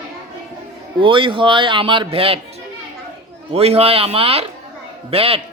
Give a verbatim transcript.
ওই হয় আমার ভ্যাট, ওই হয় আমার ব্যাট।